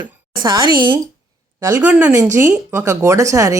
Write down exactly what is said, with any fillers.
ఒకసారి నల్గొండ నుంచి ఒక గూఢచారి